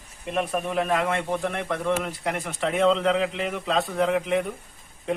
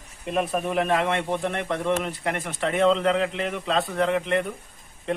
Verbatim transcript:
పిల్లల చదువులన్నీ ఆగమైపోతున్నాయి. పది రోజుల నుంచి కనీసం స్టడీ అవర్లు జరగట్లేదు, క్లాసులు జరగట్లేదు.